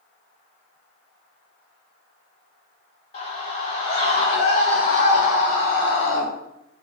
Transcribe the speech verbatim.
(no speech)